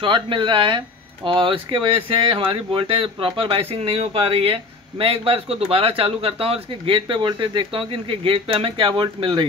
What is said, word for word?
Short मिल रहा है और इसके वजह से हमारी वोल्टेज प्रॉपर बाइसिंग नहीं हो पा रही है। मैं एक बार इसको दोबारा चालू करता हूँ और इसके गेट पे वोल्टेज देखता हूँ कि इनके गेट पे हमें क्या वोल्ट मिल रही है।